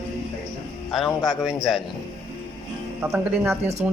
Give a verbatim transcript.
Anong gagawin dyan? Tatanggalin natin yung